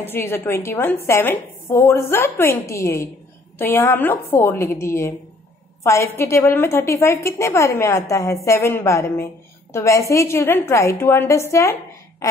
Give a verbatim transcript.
Three ज़ा twenty one, seven four ज़ा twenty eight, तो यहाँ हम लोग फोर लिख दिए। फाइव के टेबल में थर्टी फाइव कितने बार में आता है? सेवन बार में। तो वैसे ही चिल्ड्रन ट्राई टू अंडरस्टैंड